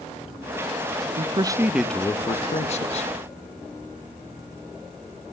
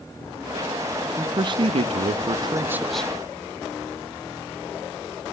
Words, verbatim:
He proceeded to look for traces.